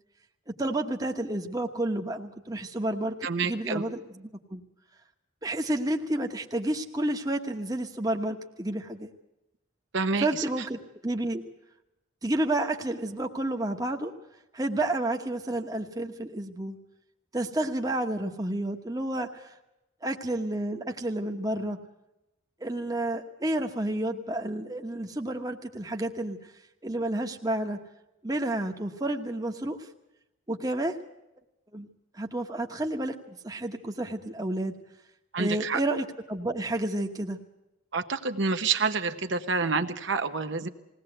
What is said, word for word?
الطلبات بتاعة الأسبوع كلّه بقى، ممكن تروحي السوبر ماركت فاهماكِ تجيبي آه. طلبات الأسبوع كلّه، بحيث إن أنتِ ما تحتاجيش كل شوية تنزلي السوبر ماركت تجيبي حاجات. فاهماكِ فأنتِ صح. ممكن تجيبي تجيبي بقى أكل الأسبوع كلّه مع بعضه، هيتبقى معاكِ مثلًا ألفين في الأسبوع، تستغني بقى عن الرفاهيات، اللي هو أكل ال الأكل اللي من برّه، ال أي رفاهيات بقى ال السوبر ماركت الحاجات ال اللي ما لهاش معنى، منها هتوفّري من المصروف، وكمان آمم هتوف هتخلّي بالِك من صحتِك وصحة الأولاد، آآ عندِك إيه حق. رأيِك تطبّقي حاجة زي كده؟ أعتقد إن ما فيش حل غير كده فعلًا، عندِك حق، هو لازم